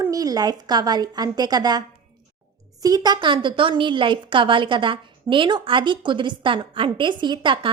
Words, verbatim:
నీ లైఫ్ కావాలి అంతే కదా, సీతాకాంత్తో నీ లైఫ్ కావాలి కదా, నేను అది కుదిరిస్తాను అంటే సీతాకాంత్